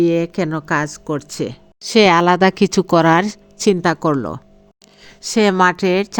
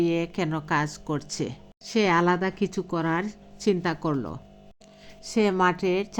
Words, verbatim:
দিয়ে কেন কাজ করছে। সে আলাদা কিছু করার চিন্তা করলো। সে মাঠের